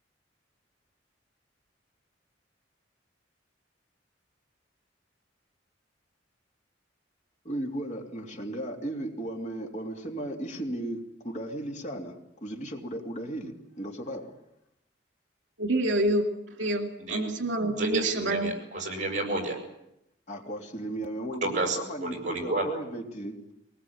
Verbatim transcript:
Nilikuwa na- nashangaa hivi wame, wamesema ishu ni kudahili sana, kuzidisha kuda, udahili ndo sababu. Ndiyo yu, ndiyo. Ndio. Wamesema Zaidi ya wamezidisha asilimia bado. mia- kwa asilimia mia moja Ah, kwa asilimia mia moja kutoka Kama ni wali- mtoto wa walikuwa private